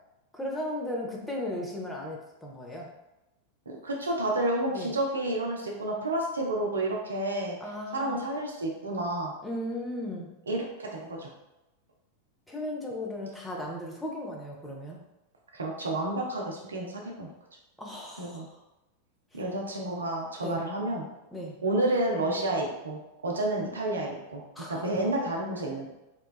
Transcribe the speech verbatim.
그런 사람들은 그때는 의심을 안 했던 거예요? 그쵸, 다들 뭐 기적이 일어날 수 있구나, 플라스틱으로도 이렇게 아. 사람을 살릴 수 있구나, 음. 이렇게 된 거죠. 표면적으로는 다 남들을 속인 거네요, 그러면? 그렇죠, 완벽하게 속인 사기꾼인 거죠. 아. 그래서 여자친구가 전화를 네. 하면 네. 오늘은 러시아에 있고 어제는 이탈리아에 있고 각각 맨날 다른 곳에 있는